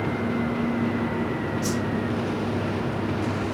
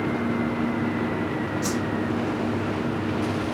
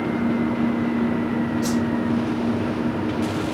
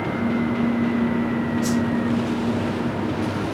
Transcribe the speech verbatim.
(no speech)